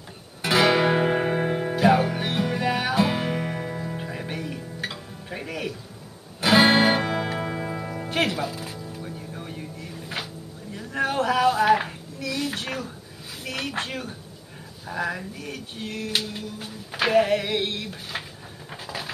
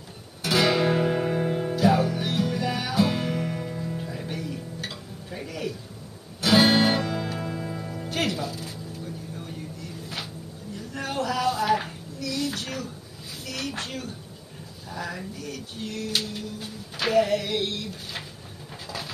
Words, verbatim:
Don't leave me now. Try B. Try D. Change about. When you know you need it. When you know how I need you. Need you. I need you, babe.